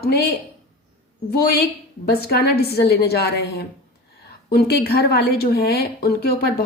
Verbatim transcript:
अपने वो एक बचकाना डिसीजन लेने जा रहे हैं। उनके घर वाले जो हैं उनके ऊपर